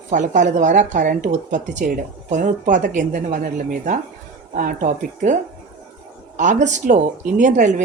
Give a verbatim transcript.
ఫలకాల ద్వారా కరెంటు ఉత్పత్తి చేయడం, పునరుత్పాదక ఇంధన వనరుల మీద టాపిక్. ఆగస్టులో ఇండియన్ రైల్వే